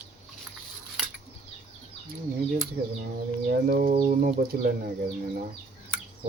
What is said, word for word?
నీకు తెలుసు కదా, నేను ఏదో నో బతులు అన్నా కదా నేను